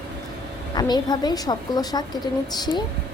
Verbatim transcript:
আমি এইভাবেই সবগুলো শাক কেটে নিচ্ছি।